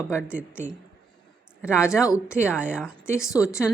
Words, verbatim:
ਖਬਰ ਦਿੱਤੀ। ਰਾਜਾ ਉੱਥੇ ਆਇਆ ਤੇ ਸੋਚਣ